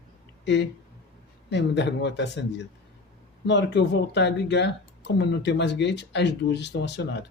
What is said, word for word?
e nem me deram outra acendida. Na hora que eu voltar a ligar, como não tem mais gate, as duas estão acionadas.